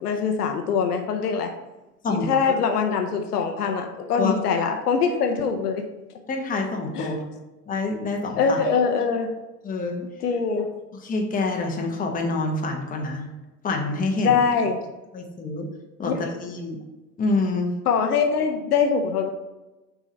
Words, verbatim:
มันคือสามตัวไหมเขาเรียกอะไรสีถ้ารางวัลต่ำสุดสองพันอ่ะก็ดีใจละเพราะไม่เคยถูกเลยเลขท้ายสองตัวได้ได้สองพันเออเออเออจริงโอเคแกเดี๋ยวฉันขอไปนอนฝันก่อนนะฝันให้เห็นได้ไปซื้อลอตเตอรี่อืมขอให้ได้ได้ถูก